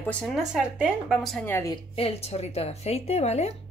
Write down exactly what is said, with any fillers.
Pues en una sartén vamos a añadir el chorrito de aceite, ¿vale?